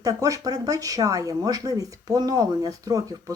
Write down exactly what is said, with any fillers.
також передбачає можливість поновлення строків